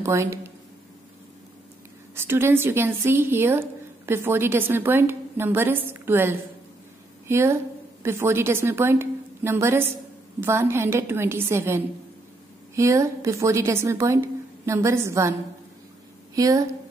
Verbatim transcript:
point. Students, you can see here before the decimal point number is twelve. Here before the decimal point number is one hundred twenty-seven. Here before the decimal point number is one. Here